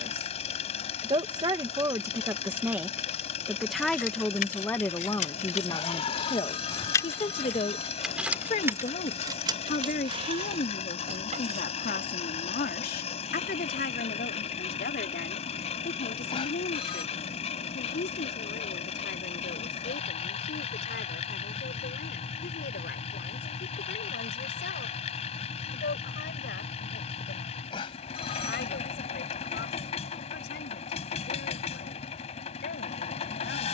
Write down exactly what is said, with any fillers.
The goat started forward to pick up the snake, but the tiger told him to let it alone if he did not want to be killed. He said to the goat, "Friend goat, how very kind you were for think about crossing the marsh." After the tiger and the goat had come together again, they came to some banana trees. He hastened to the room where the tiger and the goat were sleeping and accused the tiger of having killed the lamb. "Give me the ripe ones and keep the green ones yourself." The goat climbed up and picked the bananas. The tiger was afraid to cross them and pretended to be very brave. Then the goat turned around